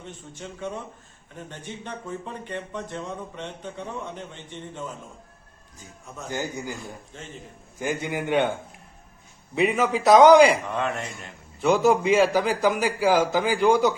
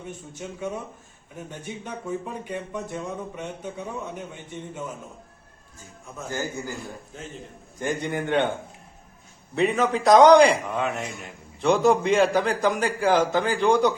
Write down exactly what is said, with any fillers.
સૂચન કરો અને નજીકના કોઈ પણ કેમ્પમાં જવાનો પ્રયત્ન કરો અને વૈદ્યની દવા લો. જી આભાર. જય જીનેન્દ્ર. જય જીનેન્દ્ર. જય જીનેન્દ્ર. બીડી નો પીતા હો હવે? હા નહીં નહીં. જો તો બે તમે તમને તમે જો તો